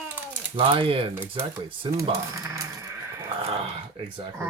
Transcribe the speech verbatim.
Lion, exactly. Simba. Ah, exactly.